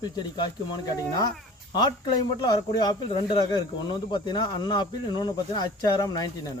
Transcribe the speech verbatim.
Apple செடி காய்க்குமான்னு கேட்டிங்கன்னா hot கிளைமேட்டில் வரக்கூடிய ஆப்பிள் ரெண்டு ரகம் இருக்குது. ஒன்று வந்து பார்த்தீங்கன்னா அண்ணா ஆப்பிள், இன்னொன்று பார்த்தீங்கன்னா ஹெச்ஆர்எம் நைன்டி நைன்.